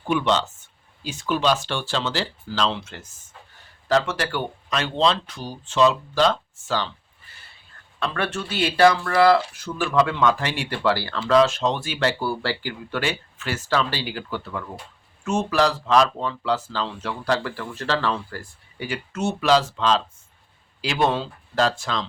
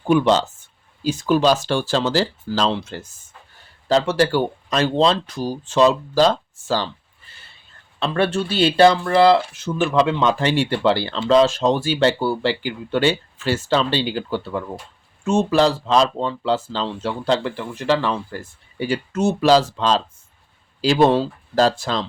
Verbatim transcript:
School bus, school বাসটা হচ্ছে আমাদের নাউন ফ্রেজ। তারপর দেখো I want to solve the সাম। আমরা যদি এটা আমরা সুন্দরভাবে মাথায় নিতে পারি, আমরা সহজেই বাক্য বাক্যের ভিতরে ফ্রেজটা আমরা ইন্ডিকেট করতে পারবো। Two plus verb one plus noun যখন থাকবে তখন সেটা নাউন ফ্রেজ। এই যে টু প্লাস ভার্ব এবং দ্য সাম,